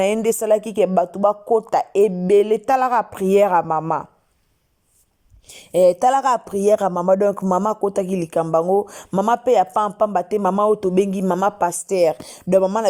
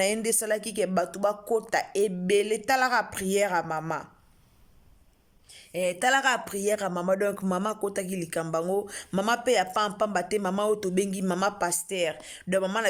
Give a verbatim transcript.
Ende salaki ke batu ba kota ebele talaka prière à maman. Eh talaka prière à maman, donc maman kota ki likambango, maman pe ya pam pam bate, maman otobengi maman pasteur. De maman